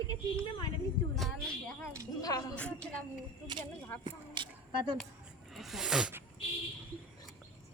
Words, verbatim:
চিনবে মানে কিছু না দেখা ভাবছিলাম মুখ যেন ভাবতাম